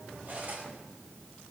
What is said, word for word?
(no speech)